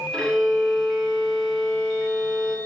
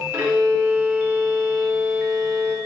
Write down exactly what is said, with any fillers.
(no speech)